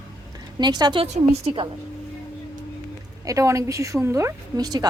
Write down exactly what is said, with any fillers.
Next আছে হচ্ছে মিষ্টি কালার, এটা অনেক বেশি সুন্দর মিষ্টি কালার।